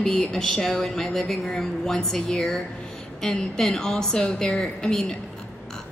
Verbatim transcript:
be a show in my living room once a year. And then also there, I mean,